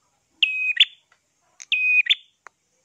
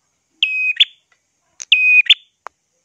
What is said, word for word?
(no speech)